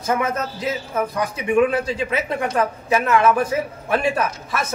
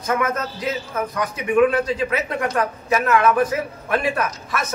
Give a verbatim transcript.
समाजात जे स्वास्थ्य बिघडवण्याचे जे प्रयत्न करतात त्यांना आळा बसेल, अन्यथा हा